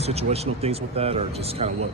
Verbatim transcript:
situational things with that, or just kind of what